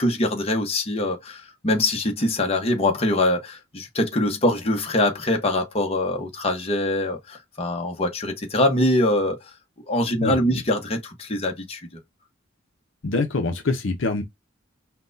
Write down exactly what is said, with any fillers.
que je garderai aussi, heu, même si j'étais salarié. Bon après il y aura j peut-être que le sport je le ferai après par rapport, heu, au trajet, heu, enfin en voiture et cetera, mais heu, en général, oui, je garderai toutes les habitudes. D'accord, en tout cas, c'est hyper